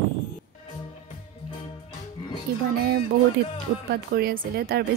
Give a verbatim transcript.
ইভানে বহুত উৎপাত কৰি আছিল তাৰ